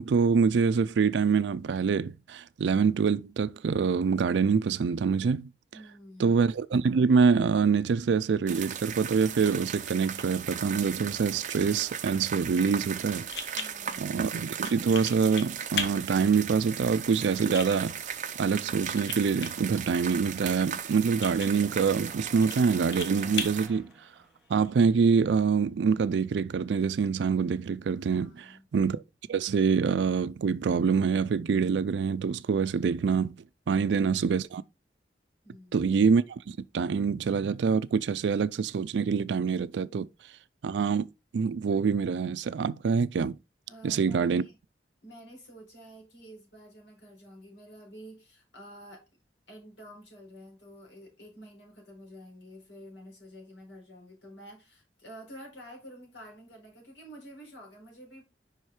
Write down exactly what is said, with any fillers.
तो मुझे ऐसे फ्री टाइम में ना पहले इलेवन ट्वेल्थ तक गार्डनिंग पसंद था मुझे। तो वैसा था ना कि मैं नेचर से ऐसे रिलेट कर पाता हूँ या फिर उसे कनेक्ट रह पाता हूँ, मुझे थोड़ा सा स्ट्रेस एंड से रिलीज होता है। और भी थोड़ा सा टाइम भी पास होता है और कुछ ऐसे ज़्यादा अलग सोचने के लिए उधर टाइम नहीं मिलता है। मतलब गार्डनिंग का उसमें होता है, गार्डनिंग में जैसे कि आप हैं कि अ, उनका देख रेख करते हैं, जैसे इंसान को देख रेख करते हैं उनका। जैसे अ, कोई प्रॉब्लम है या फिर कीड़े लग रहे हैं तो उसको वैसे देखना, पानी देना सुबह शाम। तो ये में टाइम चला जाता है और कुछ ऐसे अलग से सोचने के लिए टाइम नहीं रहता है। तो हाँ, वो भी मेरा है। ऐसे आपका है क्या, अ, जैसे गार्डन? मैंने मैंने सोचा है कि इस बार जब मैं घर जाऊंगी, मेरे अभी एंड टर्म चल रहे हैं तो ए- एक महीने में ख़त्म हो जाएंगे। फिर मैंने सोचा है कि मैं घर जाऊंगी तो मैं अ, थोड़ा ट्राई करूंगी गार्डनिंग करने का, क्योंकि मुझे भी शौक है। मुझे भी